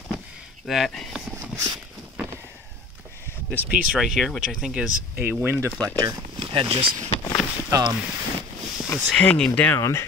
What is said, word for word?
that this piece right here, which I think is a wind deflector, had just um, was hanging down